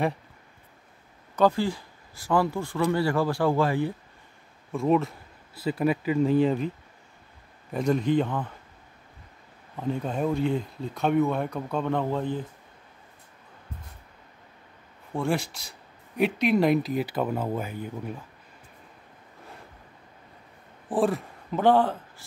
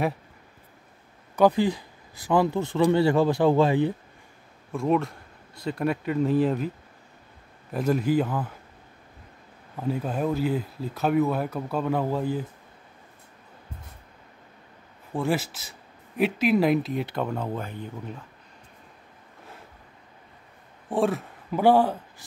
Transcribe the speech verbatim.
है। काफ़ी शांत और सुरम्य जगह बसा हुआ है ये, रोड से कनेक्टेड नहीं है, अभी पैदल ही यहाँ आने का है। और ये लिखा भी हुआ है कब का बना हुआ है ये, फॉरेस्ट अठारह सौ अट्ठानवे का बना हुआ है ये बंगला। और बड़ा